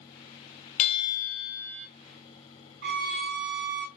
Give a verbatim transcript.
(no speech)